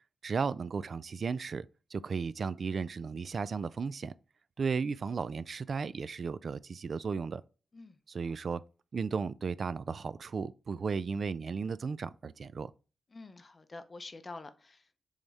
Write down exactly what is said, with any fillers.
只要能够长期坚持，就可以降低认知能力下降的风险，对预防老年痴呆也是有着积极的作用的。嗯，所以说，运动对大脑的好处不会因为年龄的增长而减弱。嗯，好的，我学到了。